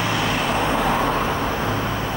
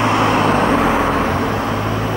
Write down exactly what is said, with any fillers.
(no speech)